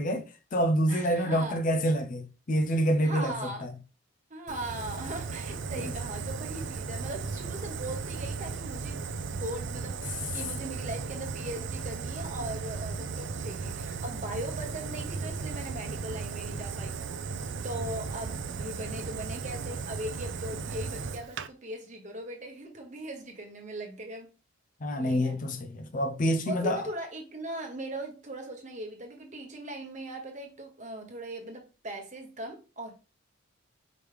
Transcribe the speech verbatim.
गए, तो अब दूसरी लाइन में डॉक्टर हाँ कैसे लगे, पीएचडी करने भी लग सकता हाँ है। हाँ सही कहा, तो वही चीज है, मतलब शुरू से बोलती गई था कि मुझे गोल मतलब कि मुझे मेरी लाइफ के अंदर पीएचडी करनी है और डॉक्टर चाहिए। अब बायो पसंद नहीं थी तो इसलिए मैंने मेडिकल लाइन में नहीं जा पाई। तो अब ये बने तो बने कैसे, अब एक ही अप्रोच यही बच गया, बस तू पीएचडी करो बेटे तो पीएचडी करने में लग गए। हाँ नहीं, ये तो सही है, तो अब पीएचडी और फिर मैं मतलब। थोड़ा एक ना मेरा थोड़ा सोचना ये भी था क्योंकि टीचिंग लाइन में यार पता है एक तो अ, थोड़ा ये मतलब पैसे कम और